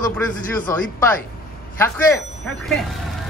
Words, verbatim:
プレスジュースをいっぱいひゃくえん。ひゃくえん。